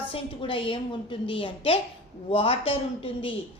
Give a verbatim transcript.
Percent కూడా ఏం ఉంటుంది అంటే వాటర్ ఉంటుంది.